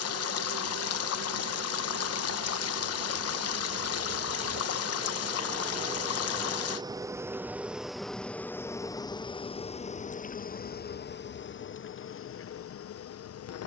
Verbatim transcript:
(no speech)